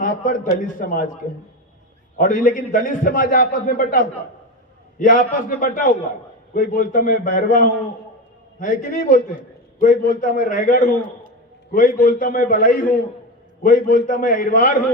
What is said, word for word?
यहाँ पर दलित समाज के हैं और लेकिन दलित समाज आपस में बटा हुआ, ये आपस में बटा हुआ। कोई बोलता मैं बैरवा हूँ, है कि नहीं बोलते? कोई बोलता मैं रायगढ़ हूँ, कोई बोलता मैं बलई हूँ, कोई बोलता मैं अहिरवार हूँ।